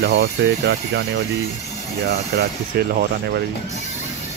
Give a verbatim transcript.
लाहौर से कराची जाने वाली या कराची से लाहौर आने वाली